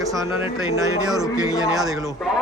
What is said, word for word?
ਕਿਸਾਨਾਂ ਨੇ ਟ੍ਰੇਨਾਂ ਜਿਹੜੀਆਂ ਰੁਕੀਆਂ ਗਈਆਂ ਨੇ, ਆ ਦੇਖ ਲਓ।